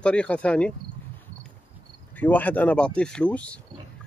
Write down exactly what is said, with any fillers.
طريقة ثانية، في واحد أنا بعطيه فلوس